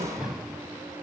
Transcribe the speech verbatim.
(no speech)